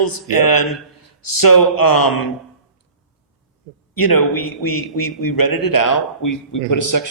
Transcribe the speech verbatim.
Yep. And so, um, you know, we, we, we, we rented it out. We, we mm-hmm. put a section